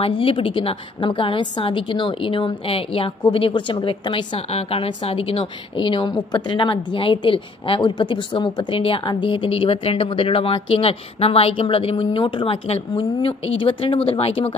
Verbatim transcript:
മല്ല് പിടിക്കുന്ന നമുക്ക് കാണാൻ സാധിക്കുന്നു. ഇനോ യാക്കോബിനെ കുറിച്ച് നമുക്ക് വ്യക്തമായി കാണാൻ സാധിക്കുന്നു. ഇനോ മുപ്പത്തിരണ്ടാം അധ്യായത്തിൽ ഉൽപ്പത്തി പുസ്തകം മുപ്പത്തിരണ്ട് അധ്യായത്തിന്റെ ഇരുപത്തിരണ്ട് മുതലുള്ള വാക്യങ്ങൾ നാം വായിക്കുമ്പോൾ അതിന് മുന്നോട്ടുള്ള വാക്യങ്ങൾ മുന്നോ ഇരുപത്തിരണ്ട് മുതൽ വായിക്കുമ്പോൾ